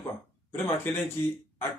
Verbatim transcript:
Vraiment, quelqu'un qui a